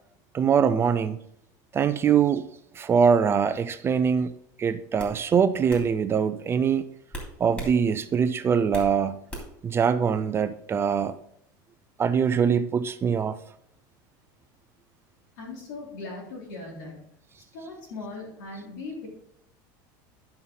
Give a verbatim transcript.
tomorrow morning. Thank you for uh, explaining it uh, so clearly without any of the spiritual uh, jargon that uh, unusually puts me off. I'm so glad to hear that. Start small and be